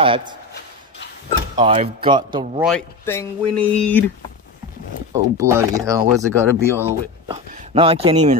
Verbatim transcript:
fact, I've got the right thing we need. Oh, bloody hell, where's it gotta be all the way? Now I can't even